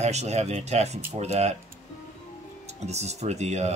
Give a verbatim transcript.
I actually have an attachment for that. And this is for the uh,